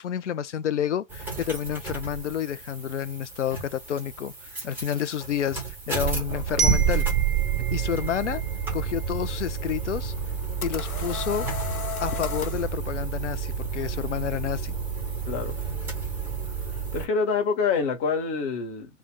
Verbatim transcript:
fue una inflamación del ego que terminó enfermándolo y dejándolo en un estado catatónico. Al final de sus días era un enfermo mental. Y su hermana cogió todos sus escritos y los puso a favor de la propaganda nazi, porque su hermana era nazi. Claro. Pero era una época en la cual